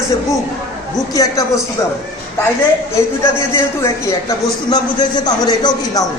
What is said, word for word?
বুক বুক কি একটা বস্তু দাম, তাইলে এই দুটা দিয়ে যেহেতু একই একটা বস্তুর নাম বুঝাইছে তাহলে এটাও কি নাউন।